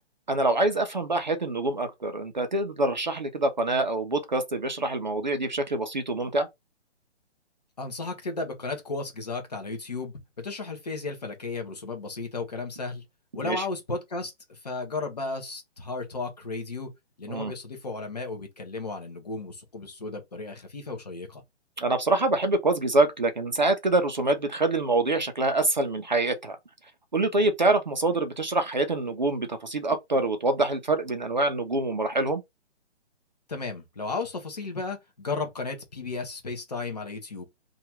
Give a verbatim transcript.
أنا لو عايز أفهم بقى حياة النجوم أكتر، أنت تقدر ترشح لي كده قناة أو بودكاست بيشرح المواضيع دي بشكل بسيط وممتع؟ أنصحك تبدأ بقناة كواس جزاكت على يوتيوب بتشرح الفيزياء الفلكية برسومات بسيطة وكلام سهل. ولو ماشي. عاوز بودكاست فجرب بقى ستار توك راديو، لأن هما إمم. بيستضيفوا علماء وبيتكلموا عن النجوم والثقوب السوداء بطريقة خفيفة وشيقة. أنا بصراحة باحب القوس جيزاكت، لكن ساعات كده الرسومات بتخلّي المواضيع شكلها أسهل من حقيقتها. قُل لي طيب تعرف مصادر بتشرح حياة النجوم بتفاصيل أكتر وتوضح الفرق بين أنواع النجوم ومراحلهم؟ تمام، لو عاوز تفاصيل بقى جرب قناة بي بي اس سبيس تايم على يوتيوب.